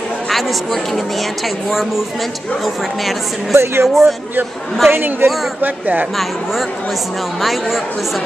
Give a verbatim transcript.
I was working in the anti-war movement over at Madison, Wisconsin. But your work, your painting didn't reflect that. My work was, no, my work was a